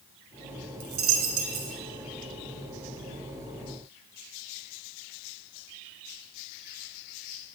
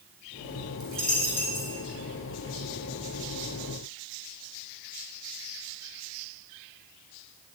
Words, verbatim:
(no speech)